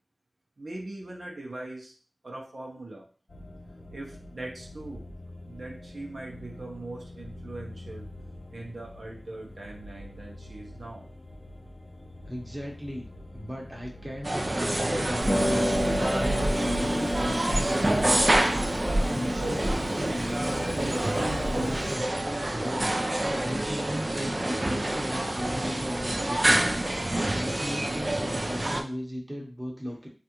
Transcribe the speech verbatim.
maybe even a device or a formula. If that's true, then she might become most influential in the altered timeline than she is now. Exactly, but I can't imagine her being instead instead what decisions and predictions are changing every single day. Have you visited both locations?